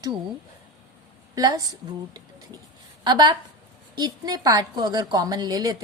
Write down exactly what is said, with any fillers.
Two plus root three. अब आप इतने पार्ट को अगर कॉमन ले लेते